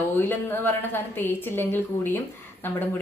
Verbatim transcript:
oil എന്ന് പറയുന്ന സാധനം തേച്ചില്ലെങ്കിൽ കൂടിയും നമ്മുടെ മുടി